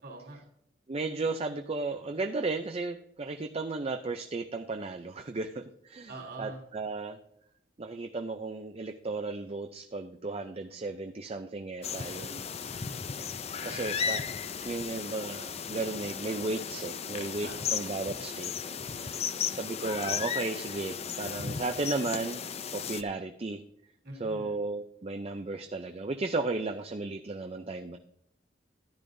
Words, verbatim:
Oo nga. Medyo sabi ko, ang ganda rin kasi makikita mo na per state ang panalo gano'n. At, Oo. ah, nakikita mo kung electoral votes 'pag two hundred seventy something yata yung kasi pa yung may mga gano'n, may may weights, eh, may weight ang bawat state. Sabi ko, ah, okey sige parang sa'tin naman popularity. So, Mm. by numbers talaga which is okey lang kasi maliit lang naman tayong ban